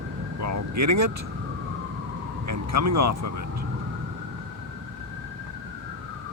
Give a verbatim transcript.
while getting it and coming off of it.